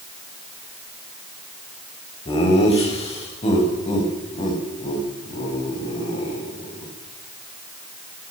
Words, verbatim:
(no speech)